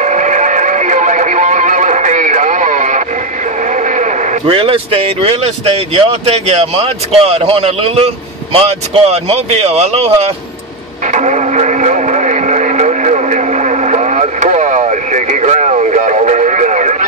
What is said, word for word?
Real estate, real estate, y'all take your Mod Squad, Honolulu, Mod Squad, Mobile, aloha. Mod Squad, shaky ground, got all the way down.